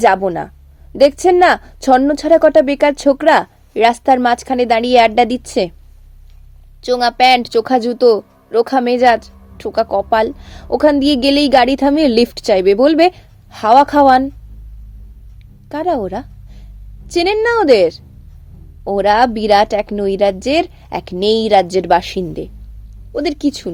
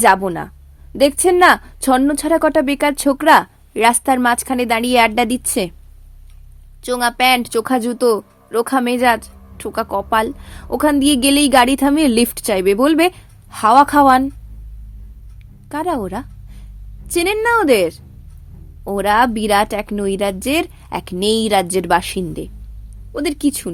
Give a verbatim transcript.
যাব না। দেখছেন না ছন্ন ছাড়া কটা বেকার ছোকরা রাস্তার মাঝখানে দাঁড়িয়ে আড্ডা দিচ্ছে। চোঙা প্যান্ট, চোখা জুতো, রোখা মেজাজ, ঠোকা কপাল, ওখান দিয়ে গেলেই গাড়ি থামিয়ে লিফট চাইবে, বলবে হাওয়া খাওয়ান। কারা ওরা? চেনেন না ওদের? ওরা বিরাট এক নৈরাজ্যের এক নেই রাজ্যের বাসিন্দে। ওদের কিছু